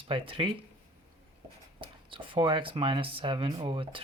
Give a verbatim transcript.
by three. So four x minus seven over